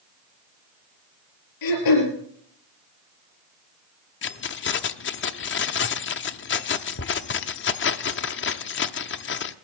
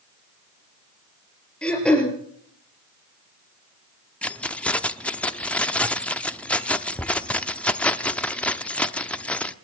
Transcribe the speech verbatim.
(no speech)